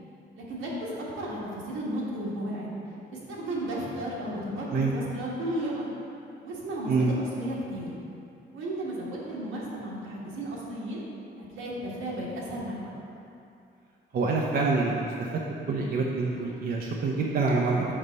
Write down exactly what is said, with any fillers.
لكن ركز أكتر على تفاصيل النطق والقواعد. استخدم دفتر أو بطاقات تمام. مستعصية كل يوم، واسمع إمم. مصادر أصلية كتير. وأنت ما زودت الممارسة مع متحدثين أصليين هتلاقي التفريع بقت أسهل مع الوقت. هو أنا فعلًا استفدت بكل الإجابات اللي أنتِ قُلتيها، شكرًا جدًا على معلوماتِك.